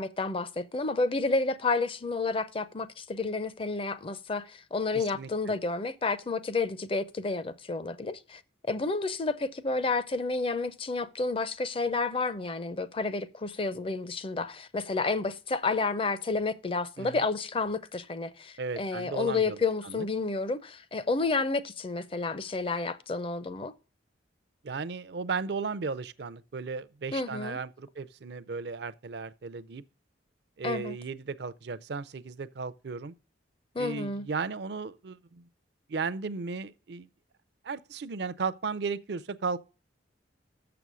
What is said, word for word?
Mekten bahsettin ama böyle birileriyle paylaşımlı olarak yapmak, işte, birilerinin seninle yapması, onların yaptığını da Kesinlikle. görmek belki motive edici bir etki de yaratıyor olabilir. E, bunun dışında peki, böyle, ertelemeyi yenmek için yaptığın başka şeyler var mı? Yani, hani, böyle, para verip kursa yazılayım dışında. Mesela en basiti alarmı ertelemek bile Hı aslında bir hı. alışkanlıktır, hani. Evet, Eee, bende onu da olan bir yapıyor musun alışkanlık. bilmiyorum. Eee, onu yenmek için mesela bir şeyler yaptığın oldu mu? Yani, o bende olan bir alışkanlık. Böyle Hı beş tane hı. alarm kurup hepsini böyle ertele, ertele deyip, eee, Evet. yedide kalkacaksam sekizde kalkıyorum. Hı Eee, hı. yani, onu, ııı, yendim mi? İii, ertesi gün, yani, kalkmam gerekiyorsa kalk